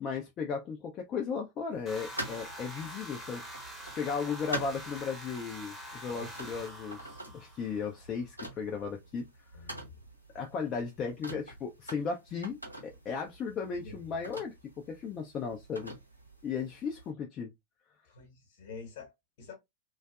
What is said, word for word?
Mas pegar com qualquer coisa lá fora é, é, é visível, sabe? Se pegar algo gravado aqui no Brasil, os Velozes e Furiosos, acho que é o seis que foi gravado aqui, a qualidade técnica, tipo, sendo aqui, é, é absurdamente maior do que qualquer filme nacional, sabe? E é difícil competir. Pois é, isso, é- isso é